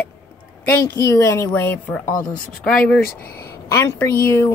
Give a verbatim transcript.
thank you anyway for all those subscribers, and for you